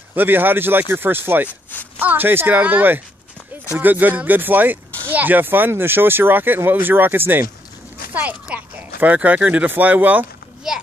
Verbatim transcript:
Olivia, how did you like your first flight? Awesome. Chase, get out of the way. Was it good, good, good flight? Yeah. Did you have fun? Now show us your rocket. And what was your rocket's name? Firecracker. Firecracker. Did it fly well? Yes.